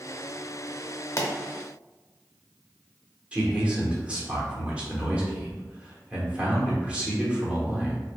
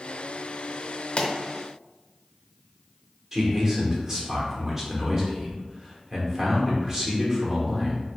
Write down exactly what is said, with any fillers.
She hastened to the spot from which the noise came, and found it proceeded from a lion.